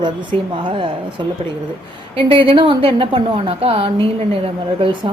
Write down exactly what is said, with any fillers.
அதிசயமாக சொல்லப்படுகிறது. இன்றைய தினம் வந்து என்ன பண்ணுவானாக்கா நீல நிற மலர்கள்